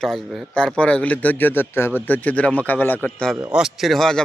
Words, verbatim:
আসবে, তারপর এগুলি ধৈর্য ধরতে হবে, ধৈর্য ধরে মোকাবেলা করতে হবে, অস্থির হওয়া যাবে।